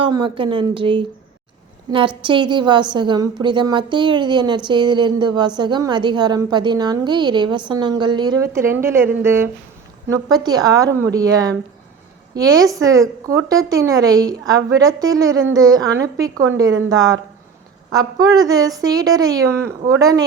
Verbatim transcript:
உமக்கு நன்றி. நற்செய்தி வாசகம். புனித மத்தேயு எழுதிய நற்செய்தியிலிருந்து வாசகம். அதிகாரம் பதினான்கு, இறைவசனங்கள் இருபத்தி ரெண்டிலிருந்து முப்பத்தி ஆறு முடிய. இயேசு கூட்டத்தினரை அவ்விடத்திலிருந்து அனுப்பி கொண்டிருந்தார். அப்பொழுது சீடரையும் உடனே